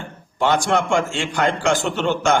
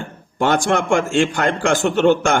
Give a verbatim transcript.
पांचवा पद ए फाइव का सूत्र होता